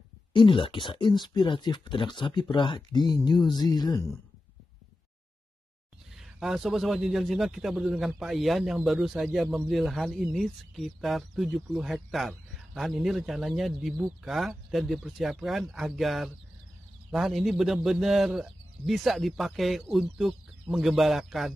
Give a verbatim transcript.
Inilah kisah inspiratif peternak sapi perah di New Zealand. Uh, Sobat-sobat New Zealand, kita bertemu dengan Pak Ian yang baru saja membeli lahan ini sekitar tujuh puluh hektar. Lahan ini rencananya dibuka dan dipersiapkan agar lahan ini benar-benar bisa dipakai untuk menggembalakan